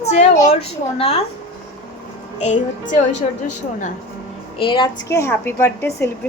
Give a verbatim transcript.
হচ্ছে ওর সোনা, এই হচ্ছে ঐশ্বর্য সোনা। এর আজকে হ্যাপি বার্থডে সেলিব্রেশন